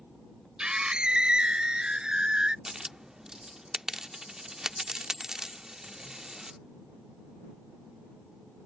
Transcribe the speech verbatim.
(no speech)